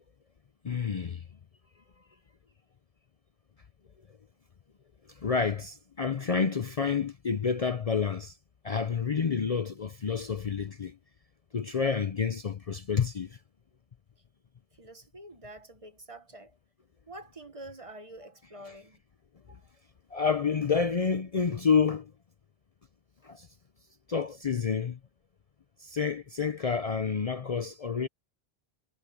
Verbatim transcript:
Hmm. Right. I'm trying to find a better balance. I have been reading a lot of philosophy lately to try and gain some perspective. Philosophy, that's a big subject. What thinkers are you exploring? I've been diving into Stoicism, Sen- Seneca, and Marcus Aurelius.